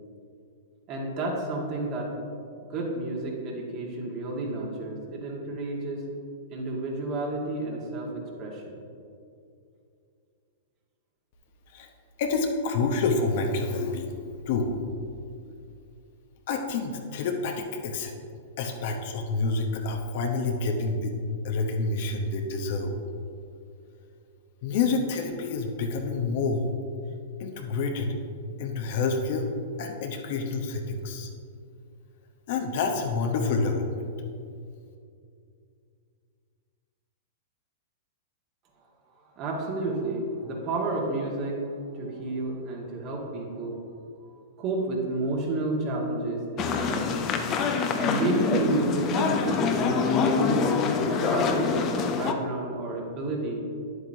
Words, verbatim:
And that's something that good music education really nurtures. It encourages individuality and self expression. It is crucial for mental well being, too. I think the therapeutic ex- aspects of music are finally getting the recognition they deserve. Music therapy is becoming more integrated into healthcare and educational settings, and that's a wonderful development. Absolutely. The power of music to heal and to help people cope with emotional challenges is immense. And being educated in music can really boost your creative background or ability